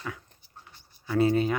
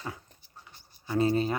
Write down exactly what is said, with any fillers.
อ่ะอันนี้นี่ฮะ